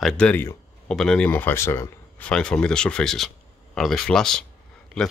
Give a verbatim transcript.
I dare you, open any M one five seven. Find for me the surfaces. Are they flush?